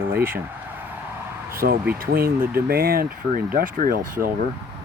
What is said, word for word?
So between the demand for industrial silver